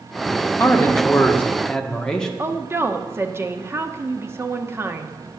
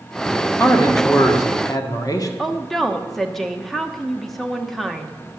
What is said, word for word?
Pardon the word admiration. Oh, don't, said Jane. How can you be so unkind?